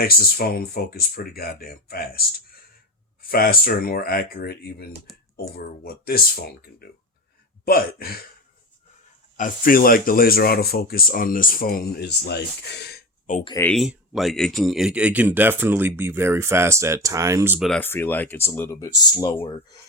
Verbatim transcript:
makes this phone focus pretty goddamn fast. Faster and more accurate even over what this phone can do. But I feel like the laser autofocus on this phone is like okay. Like it can it, it can definitely be very fast at times, but I feel like it's a little bit slower